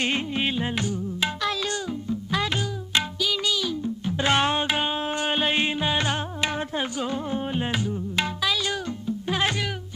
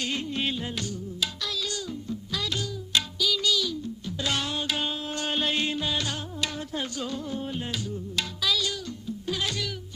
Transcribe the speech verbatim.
లీలలు అలు అరు ఇని రాగాలైన రాధగోలలు